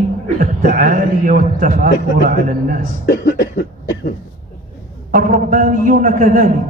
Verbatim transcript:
التعالي والتفاخر على الناس. الربانيون كذلك